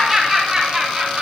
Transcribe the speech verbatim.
(no speech)